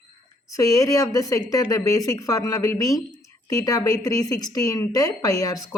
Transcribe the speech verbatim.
So area of the sector, the basic formula will be theta by three sixty into pi r square.